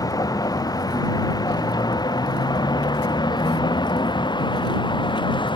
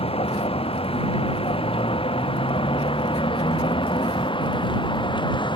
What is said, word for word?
(no speech)